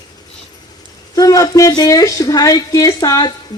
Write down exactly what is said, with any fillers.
तुम अपने देश भाई के साथ